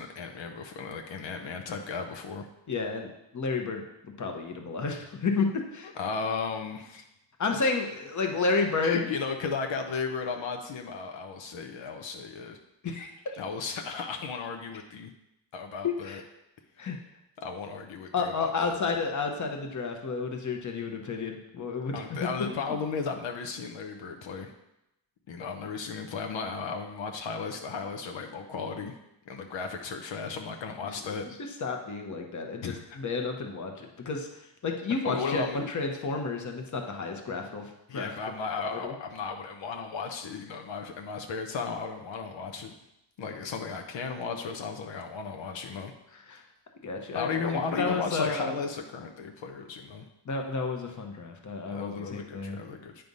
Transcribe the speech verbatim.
Ant-Man before, like an Ant-Man type guy before. Yeah, and Larry Bird would probably eat him alive. um, I'm saying like Larry Bird, you know, because I got Larry Bird on my team. I, I would say, yeah, I would say, yeah. I was, I won't argue with you about that. I won't argue with you. Uh, outside that. of outside of the draft, what is your genuine opinion? What, what um, the problem is I've never seen Larry Bird play. You know, I've never seen him play. I'm not. I haven't watched highlights. The highlights are like low quality, and the graphics are trash. I'm not gonna watch that. Just stop being like that and just man up and watch it, because like you watched it on Transformers and it's not the highest graphical. Yeah, but I'm not. I, I'm not. I wouldn't want to watch it. You know, in my in my spare time, I wouldn't want to watch it. Like it's something I can watch, but it's not something I want to watch. You know. Gotcha. I don't even want to even watch like highlights of current day players. You know. That that was a fun draft. I, I that was a really good draft.